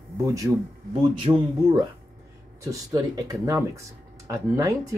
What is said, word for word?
Bujumbura to study economics. At nineteen